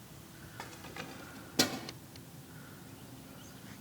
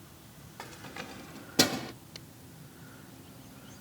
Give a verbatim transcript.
(no speech)